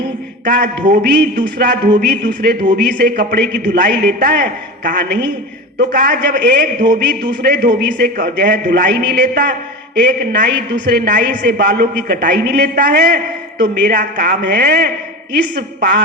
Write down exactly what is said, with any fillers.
का धोबी दूसरा धोबी दूसरे धोबी से कपड़े की धुलाई लेता है? कहा नहीं। तो कहा जब एक धोबी दूसरे धोबी से जो है धुलाई नहीं लेता, एक नाई दूसरे नाई से बालों की कटाई नहीं लेता है, तो मेरा काम है इस पा